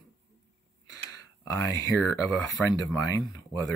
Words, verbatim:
I hear of a friend of mine, whether